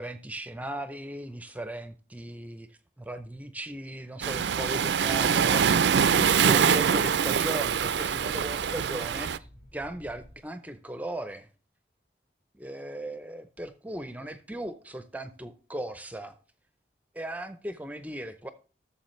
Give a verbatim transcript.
differenti scenari, differenti radici, non so quale giocare, differenti stagioni, perché secondo come stagione cambia il- anche il colore, eh, per cui non è più soltanto corsa, è anche, come dire, qua-